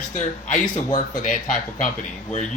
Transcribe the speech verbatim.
I used to work for that type of company where you